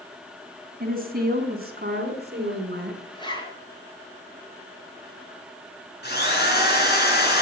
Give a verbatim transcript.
It is sealed with scarlet sealing wax.